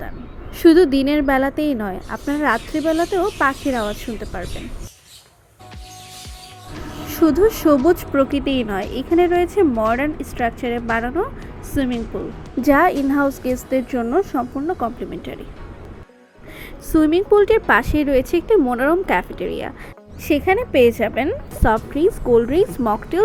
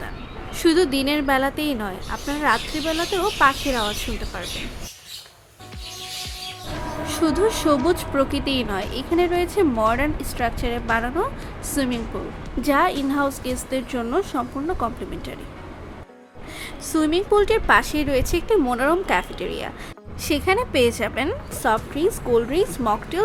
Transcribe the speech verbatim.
পারতেন। শুধু দিনের বেলাতেই নয়, আপনারা রাত্রিবেলাতেও পাখির আওয়াজ শুনতে পারবেন। শুধু সবুজ প্রকৃতিই নয়, এখানে রয়েছে মডার্ন স্ট্রাকচারে বানানো সুইমিং পুল, যা ইনহাউস গেস্টদের জন্য সম্পূর্ণ কমপ্লিমেন্টারি। সুইমিং পুলটির পাশেই রয়েছে একটি মনোরম ক্যাফেটেরিয়া। সেখানে পেয়ে যাবেন soft drinks, cold drinks, mocktail